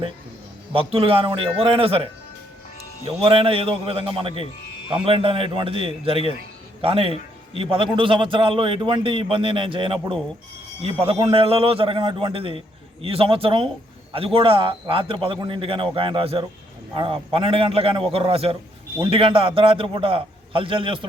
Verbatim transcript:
భక్తులు కానివ్వండి ఎవరైనా సరే ఎవరైనా ఏదో ఒక విధంగా మనకి కంప్లైంట్ అనేటువంటిది జరిగేది. కానీ ఈ పదకొండు సంవత్సరాల్లో ఎటువంటి ఇబ్బంది నేను చేయనప్పుడు ఈ పదకొండేళ్లలో జరగనటువంటిది ఈ సంవత్సరం, అది కూడా రాత్రి పదకొండింటికనే ఒక ఆయన రాశారు, పన్నెండు గంటలకనే ఒకరు రాశారు, ఒంటి గంట అర్ధరాత్రి పూట హల్చల్ చేస్తున్నారు.